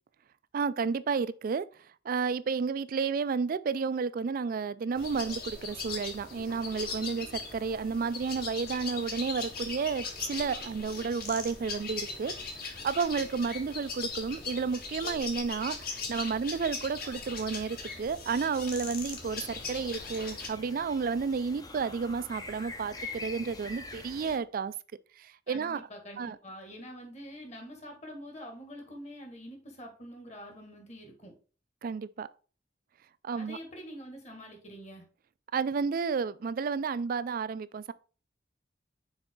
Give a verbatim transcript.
ஆ கண்டிப்பா இருக்கு. அ இப்ப எங்க வீட்லயவே வந்து பெரியவங்களுக்கு வந்து நாங்க தினமும் மருந்து குடுக்குற சூழல் தான். ஏன்னா, அவங்களுக்கு வந்து இந்த சர்க்கரை அந்த மாதிரியான வயதான உடனே வரக்கூடிய சில அந்த உடல் உபாதைகள் வந்து இருக்கு. அப்ப அவங்களுக்கு மருந்துகள் குடுக்கணும். இதுல முக்கியமா என்னன்னா, நம்ம மருந்துகள் கூட குடுத்துருவோம் நேரத்துக்கு. ஆனா, அவங்கள வந்து இப்போ ஒரு சர்க்கரை இருக்கு அப்டின்னா, அவங்கள வந்து இந்த இனிப்பு அதிகமா சாப்பிடாம பார்த்துக்கிறதுன்றது வந்து பெரிய டாஸ்க்கு. ஏன்னா கண்டிப்பா, அ கண்டிப்பா. ஏன்னா வந்து நம்ம சாப்பிடும்போது அவங்களுக்குமே அந்த இனிப்பு சாப்பிடணுங்கிற ஆர்வம் வந்து இருக்கும். கண்டிப்பா. அத ஆமா. எப்படி நீங்க வந்து சமாளிக்கிறீங்க? அது வந்து முதல்ல வந்து அன்பா தான் ஆரம்பிப்போம்.